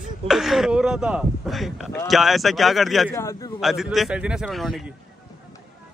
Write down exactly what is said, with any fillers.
वो बच्चा रो रहा था। क्या ऐसा क्या कर दिया आदित्य?